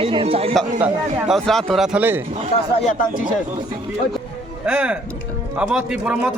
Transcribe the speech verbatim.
Tahu serah tu rathle. Eh, abah ti permat